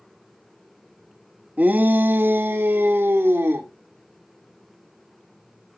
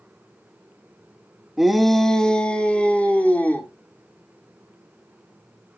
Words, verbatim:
Ooh.